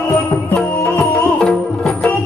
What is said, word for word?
(no speech)